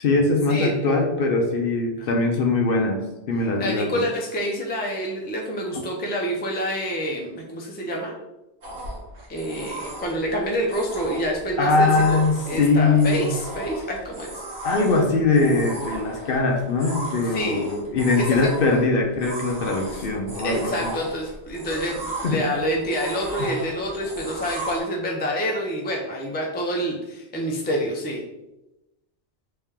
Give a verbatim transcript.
Sí, esa es más Sí. actual, pero sí, también son muy buenas. Sí, me las La de vi las Nicolas, dos. es que dice la de él, la que me gustó que la vi fue la de, ay, ¿cómo es que se llama? Eh, cuando le cambian el rostro y ya después nace Ah, siendo esta Face, sí. Face, ay, ¿cómo es? Algo así de, de las caras, ¿no? Este, Sí, o esa identidad se, perdida, creo que es la traducción, o algo exacto, así. entonces, entonces le, le da la identidad del otro y el del otro, y después no saben cuál es el verdadero y bueno, ahí va todo el, el misterio, sí.